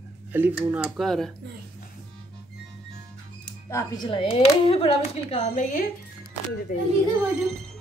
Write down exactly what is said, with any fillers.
Ali phone आपका आ रहा है? नहीं, आप ही चलाए, बड़ा मुश्किल काम है ये।